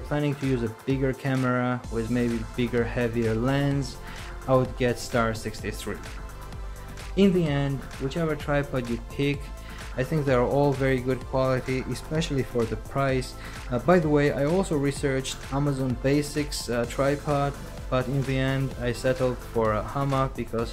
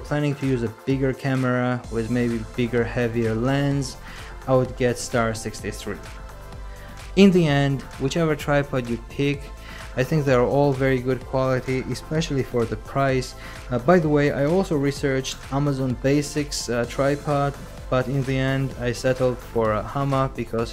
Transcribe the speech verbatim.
planning to use a bigger camera with maybe bigger, heavier lens, I would get Star sixty-three. In the end, whichever tripod you pick, I think they're all very good quality, especially for the price. Uh, by the way, I also researched Amazon Basics uh, tripod, but in the end I settled for a Hama because